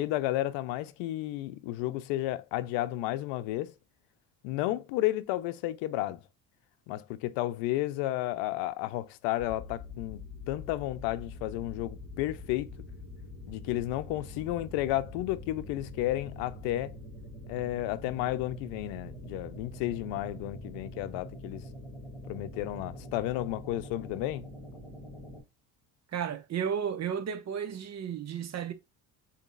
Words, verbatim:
da galera tá mais que o jogo seja adiado mais uma vez, não por ele talvez sair quebrado, mas porque talvez a, a, a Rockstar ela tá com tanta vontade de fazer um jogo perfeito, de que eles não consigam entregar tudo aquilo que eles querem até, é, até maio do ano que vem, né? Dia vinte e seis de maio do ano que vem, que é a data que eles prometeram lá. Você tá vendo alguma coisa sobre também? Cara, eu, eu depois de, de Cyber-